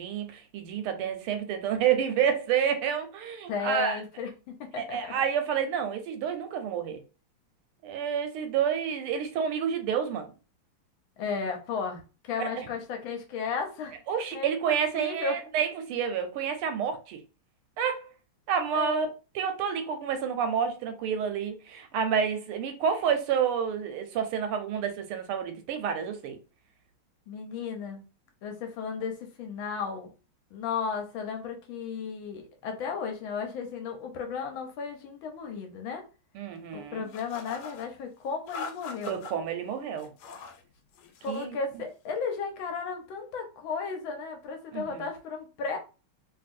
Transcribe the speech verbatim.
E Jim tá sempre tentando reviver Sam. Sempre. Ah, aí eu falei, não, esses dois nunca vão morrer. Esses dois, eles são amigos de Deus, mano. É, pô, quer mais costa quente que essa? Oxi, é ele conhece, é, é impossível, conhece a morte. Ah, amor, eu tô ali conversando com a morte, tranquila ali. Ah, mas qual foi seu, sua cena, uma das suas cenas favoritas? Tem várias, eu sei. Menina, você falando desse final, nossa, eu lembro que até hoje, né? Eu achei assim, não, o problema não foi o Jim ter morrido, né? Uhum. O problema, na verdade, foi como ele morreu. Foi como ele morreu. Porque que... eles já encararam tanta coisa, né? Pra ser derrotados uhum. por um pré